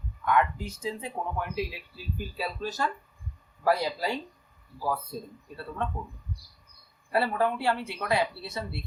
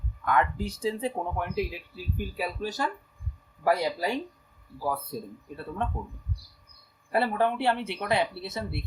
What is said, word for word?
আর ডিস্টেন্সে কোনো পয়েন্টে electric field calculation by applying Gauss theorem, এটা তোমরা করবে। তাহলে মোটামুটি আমি যে কটা অ্যাপ্লিকেশন দেখি